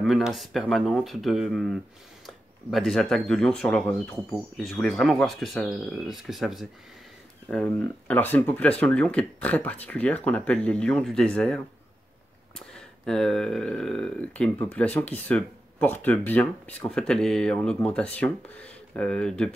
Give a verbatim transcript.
menace permanente de, bah, des attaques de lions sur leur euh, troupeau. Et je voulais vraiment voir ce que ça, ce que ça faisait. Euh, alors c'est une population de lions qui est très particulière, qu'on appelle les lions du désert, euh, qui est une population qui se porte bien, puisqu'en fait elle est en augmentation euh, depuis